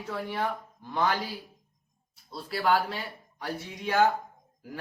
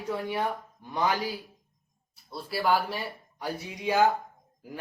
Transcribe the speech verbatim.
माली, उसके बाद में अल्जीरिया,